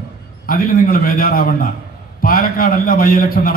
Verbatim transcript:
അതിൽ നിങ്ങൾ ബേജാറാവണ്ട. പാലക്കാടല്ല by election